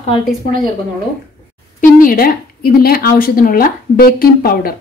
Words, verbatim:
കാൽ ടീസ്പൂണേ ചേർക്കുന്നുള്ളൂ. പിന്നീട് ഇതിലെ ആവശ്യത്തിനുള്ള ബേക്കിംഗ് പൗഡർ